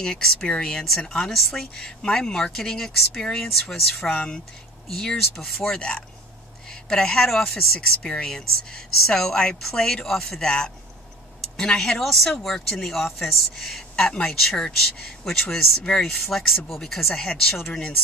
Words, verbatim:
experience, and honestly, my marketing experience was from years before that. But I had office experience, so I played off of that. And I had also worked in the office at my church, which was very flexible because I had children in